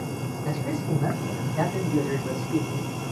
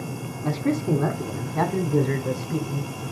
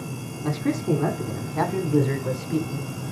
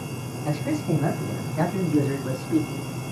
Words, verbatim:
As Chris came up to him after the Gizzard was speaking,